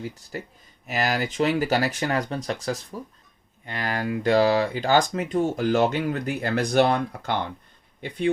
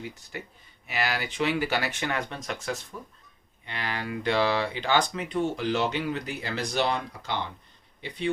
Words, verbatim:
with stick, and it's showing the connection has been successful, and uh, it asked me to log in with the Amazon account. If you